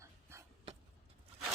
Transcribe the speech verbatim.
(no speech)